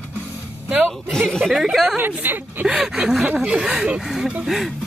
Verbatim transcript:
Nope. Here he comes.